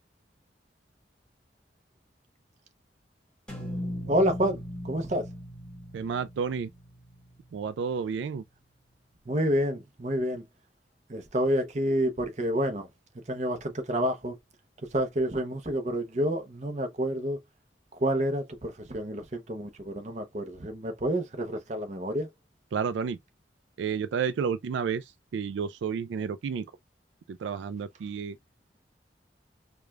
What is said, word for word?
Hola Juan, ¿cómo estás? ¿Qué más, Tony? ¿Cómo va todo bien? Muy bien, muy bien. Estoy aquí porque, bueno, he tenido bastante trabajo. Tú sabes que yo soy músico, pero yo no me acuerdo cuál era tu profesión y lo siento mucho, pero no me acuerdo. ¿Me puedes refrescar la memoria? Claro, Tony. Eh, yo te había dicho la última vez que yo soy ingeniero químico. Estoy trabajando aquí